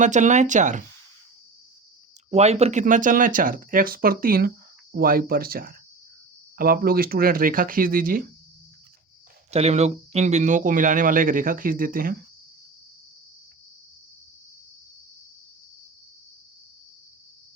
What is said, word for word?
चलना है चार, वाई पर कितना चलना है चार, एक्स पर तीन, वाई पर चार। अब आप लोग स्टूडेंट रेखा खींच दीजिए। चलिए हम लोग इन बिंदुओं को मिलाने वाला एक रेखा खींच देते हैं।